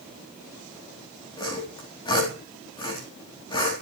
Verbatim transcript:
(no speech)